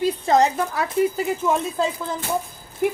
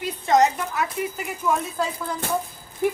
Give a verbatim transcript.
piece চাই, একদম আটত্রিশ থেকে চুয়াল্লিশ সাইজ পর্যন্ত